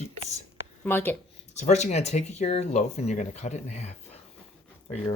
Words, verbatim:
eats. Mark it. So first you're going to take your loaf and you're going to cut it in half. Or your